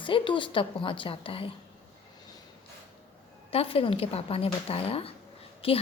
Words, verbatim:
से दोस्त तक पहुंच जाता है। तब फिर उनके पापा ने बताया कि